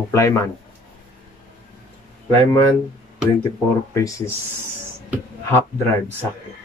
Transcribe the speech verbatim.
Flyman. Flyman twenty-four pieces half drive socket.